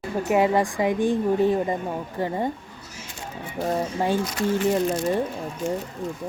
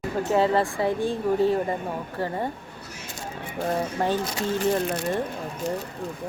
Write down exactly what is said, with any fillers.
ഇപ്പോൾ കേരള സാരിയും കൂടി ഇവിടെ നോക്കുകയാണ്. അപ്പോൾ മയിൽ പീലിയുള്ളത് അത് ഇത്